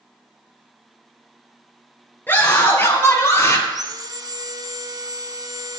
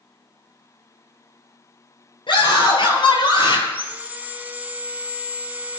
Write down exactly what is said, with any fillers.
No, come on!